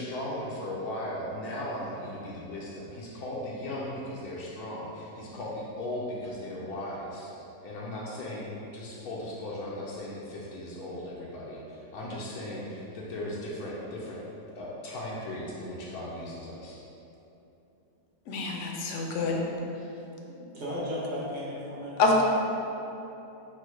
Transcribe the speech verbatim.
strong for a while. Now I want you to be the wisdom. He's called the young because they are strong. He's called the old because they are wise. And I'm not saying, just full disclosure, I'm not saying that fifty is old, everybody. I'm just saying that there is different, different uh, time periods in which God uses us. Man, that's so good. Can I jump back in? Oh.